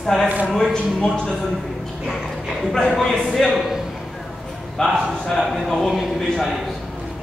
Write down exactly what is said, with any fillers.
estará essa noite no Monte das Oliveiras. E para reconhecê-lo, basta estar atento ao homem que beijarei.